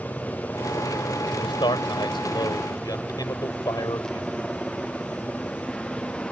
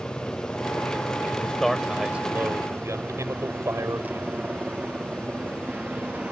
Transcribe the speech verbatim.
Dark night below, you got chemical fire.